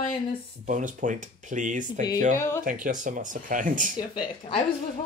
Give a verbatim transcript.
In this bonus point, please. Thank you. you. Thank you so much, so kind. I was with